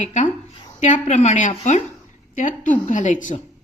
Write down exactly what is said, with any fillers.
का त्याप्रमाणे आपण त्यात तूप घालायचं।